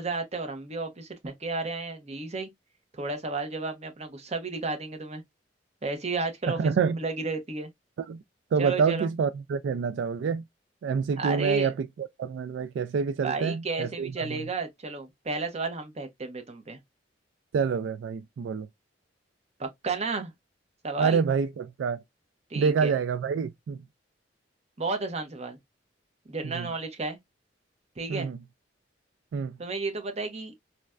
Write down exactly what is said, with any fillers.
मजा आता है और हम भी ऑफिस से थके आ रहे हैं, यही सही। थोड़ा सवाल जवाब में अपना गुस्सा भी दिखा देंगे तुम्हें, ऐसे ही आजकल ऑफिस में लगी रहती है। तो चलो बताओ चलो। किस फॉर्मेट में खेलना चाहोगे, एमसीक्यू में अरे या पिक्चर फॉर्मेट में, कैसे भी चलते भाई हैं कैसे ऐसे भी ही हम। चलेगा, चलो पहला सवाल हम फेंकते हैं तुम पे। चलो भाई भाई बोलो। पक्का ना अरे सवाल? भाई पक्का, ठीक देखा है। जाएगा भाई। बहुत आसान सवाल, जनरल हम्म नॉलेज का है। ठीक है। हम्म हम्म। तुम्हें ये तो पता है कि